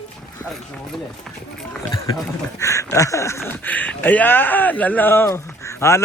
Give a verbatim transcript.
Ayan, ano? Ano